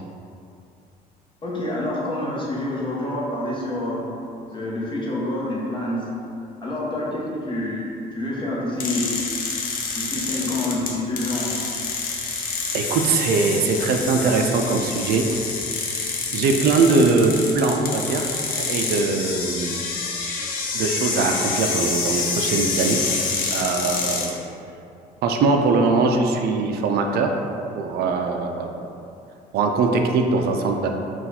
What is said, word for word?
Ok, alors comme euh, sujet aujourd'hui, on va parler sur euh, euh, le future goal and plans. Alors toi, qu'est-ce que tu, tu veux faire d'ici d'ici cinq ans, d'ici deux ans? Écoute, c'est c'est très intéressant comme sujet. J'ai plein de plans, on va dire, et de, de choses à accomplir dans, dans les prochaines années. Euh, franchement, pour le moment, je suis formateur pour, euh, pour un compte technique dans un centre d'appel.